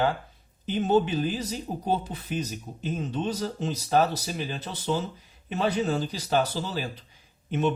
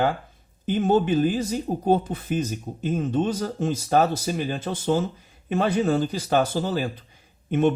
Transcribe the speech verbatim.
imobilize o corpo físico e induza um estado semelhante ao sono, imaginando que está sonolento. Imobilize